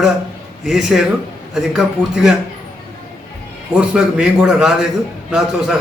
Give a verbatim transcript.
కూడా వేసారు. అది ఇంకా పూర్తిగా కోర్సులోకి మేము కూడా రాలేదు, నాతో సహా.